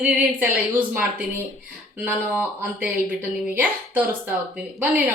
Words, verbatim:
Ingredients ಎಲ್ಲ use ಮಾಡ್ತೀನಿ ನಾನು ಅಂತ ಹೇಳ್ಬಿಟ್ಟು ನಿಮಗೆ ತೋರಿಸ್ತಾ ಹೋಗ್ತೀನಿ. ಬನ್ನಿ.